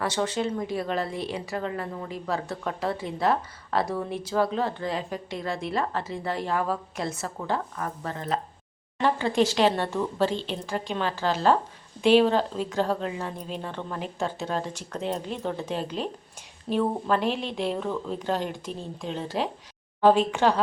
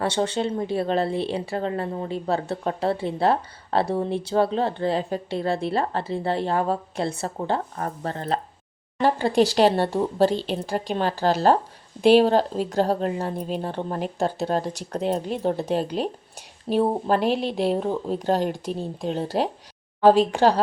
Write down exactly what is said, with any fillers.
ಆ ಸೋಷಿಯಲ್ ಮೀಡಿಯಾಗಳಲ್ಲಿ ಯಂತ್ರಗಳನ್ನ ನೋಡಿ ಬರೆದು ಕಟ್ಟೋದ್ರಿಂದ ಅದು ನಿಜವಾಗ್ಲೂ ಅದರ ಎಫೆಕ್ಟ್ ಇರೋದಿಲ್ಲ. ಅದರಿಂದ ಯಾವ ಕೆಲಸ ಕೂಡ ಆಗಬರಲ್ಲ. ಪ್ರಾಣ ಪ್ರತಿಷ್ಠೆ ಅನ್ನೋದು ಬರೀ ಯಂತ್ರಕ್ಕೆ ಮಾತ್ರ ಅಲ್ಲ. ದೇವರ ವಿಗ್ರಹಗಳನ್ನ ನೀವೇನಾದ್ರು ಮನೆಗೆ ತರ್ತೀರ, ಅದು ಚಿಕ್ಕದೇ ಆಗಲಿ ದೊಡ್ಡದೇ ಆಗಲಿ, ನೀವು ಮನೆಯಲ್ಲಿ ದೇವರು ವಿಗ್ರಹ ಇಡ್ತೀನಿ ಅಂತ ಹೇಳಿದ್ರೆ ಆ ವಿಗ್ರಹ